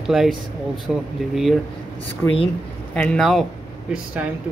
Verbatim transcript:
lights, also the rear screen. And now it's time to